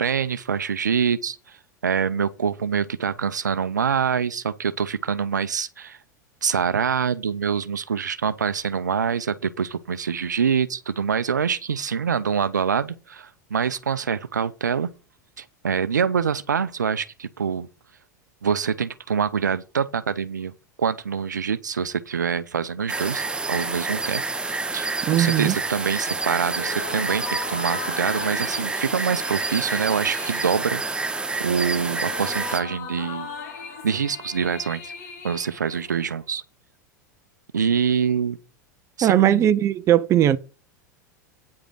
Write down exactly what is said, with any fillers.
treino e faz jiu-jitsu. É, meu corpo meio que tá cansando mais, só que eu tô ficando mais sarado, meus músculos estão aparecendo mais ah, depois que eu comecei jiu-jitsu e tudo mais. Eu acho que sim, andam lado a lado, mas com certa cautela. É, de ambas as partes, eu acho que, tipo, você tem que tomar cuidado tanto na academia quanto no jiu-jitsu, se você estiver fazendo os dois ao mesmo tempo. Com Uhum. certeza também separado, você também tem que tomar cuidado, mas assim, fica mais propício, né? Eu acho que dobra o, a porcentagem de, de riscos de lesões quando você faz os dois juntos. E É, sim, mas de, de, de opinião.